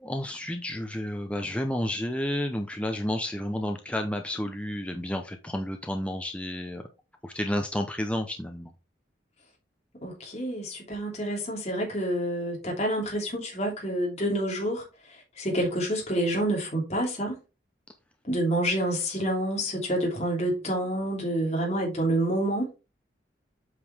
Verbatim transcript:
Ensuite, je vais, heu, bah, je vais manger, donc là, je mange, c'est vraiment dans le calme absolu. J'aime bien, en fait, prendre le temps de manger, heu, profiter de l'instant présent, finalement. OK, super intéressant. C'est vrai que t'as pas l'impression, tu vois, que de nos jours, c'est quelque chose que les gens ne font pas ça? De manger en silence, tu vois, de prendre le temps, de vraiment être dans le moment?